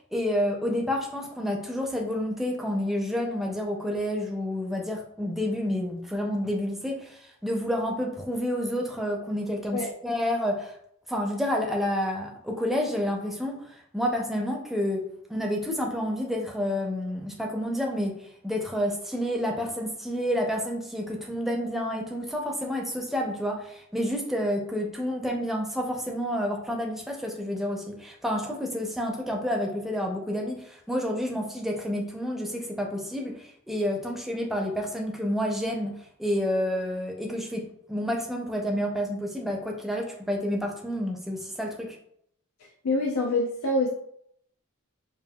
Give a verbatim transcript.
Et heu, au départ, je pense qu'on a toujours cette volonté quand on est jeune, on va dire au collège ou on va dire début, mais vraiment début lycée, de vouloir un peu prouver aux autres, heu, qu'on est quelqu'un de Ouais. super, heu, enfin, je veux dire à la à la au collège, j'avais l'impression, moi personnellement, qu'on avait tous un peu envie d'être, hem, je sais pas comment dire, mais d'être, heu, stylé, la personne stylée, la personne qui que tout le monde aime bien et tout, sans forcément être sociable, tu vois? Mais juste, heu, que tout le monde t'aime bien, sans forcément avoir plein d'amis. Je sais pas si tu vois ce que je veux dire aussi? Enfin, je trouve que c'est aussi un truc un peu avec le fait d'avoir beaucoup d'amis. Moi, aujourd'hui, je m'en fiche d'être aimée de tout le monde, je sais que c'est pas possible. Et euh, tant que je suis aimée par les personnes que moi j'aime et, euh, et que je fais mon maximum pour être la meilleure personne possible, bah, quoi qu'il arrive, tu peux pas être aimée par tout le monde. Donc c'est aussi ça le truc. Mais oui, c'est en fait ça aussi